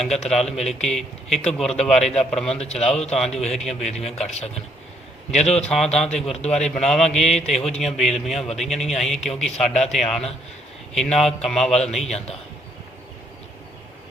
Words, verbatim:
ਸੰਗਤ रल मिल के एक गुरुद्वारे का प्रबंध चलाओ तां जो ਇਹੋ ਜਿਹੀਆਂ ਬੇਦਬੀਆਂ घट सकन। ਜਦੋਂ ਥਾਂ ਥਾਂ ਤੇ ਗੁਰਦੁਆਰੇ ਬਣਾਵਾਂਗੇ तो ਇਹੋ ਜਿਹੀਆਂ ਬੇਦਬੀਆਂ ਵਧੀਆਂ ਨਹੀਂ ਆਈਆਂ, क्योंकि साडा ध्यान इन्ना ਕੰਮਾਂ ਵੱਲ नहीं जाता।